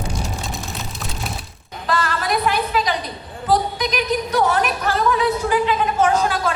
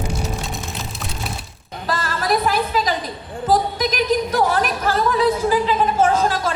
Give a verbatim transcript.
বা আমাদের science faculty প্রত্যেকের কিন্তু অনেক ভালো ভালো স্টুডেন্টরা এখানে পড়াশোনা করে।